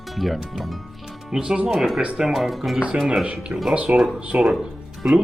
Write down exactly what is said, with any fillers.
діаметром. Ну це знову якась тема кондиціонерщиків, да? сорок плюс.